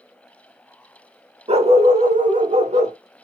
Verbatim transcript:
(no speech)